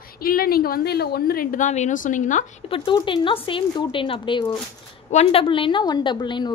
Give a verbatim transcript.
இல்லை நீங்கள் வந்து இல்லை ஒன்று ரெண்டு தான் வேணும்னு சொன்னீங்கன்னா இப்போ டூ டென்னா சேம் டூ டென் அப்படியே வரும். One double நைன்னா one double nine